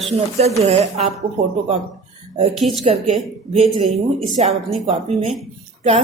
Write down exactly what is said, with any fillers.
प्रश्नोत्तर जो है आपको फोटो कॉपी खींच करके भेज रही हूँ। इससे आप अपनी कॉपी में